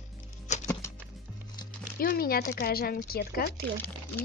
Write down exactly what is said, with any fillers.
И у меня такая же анкетка.